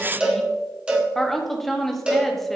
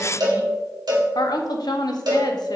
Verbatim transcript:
"Our Uncle John is dead," said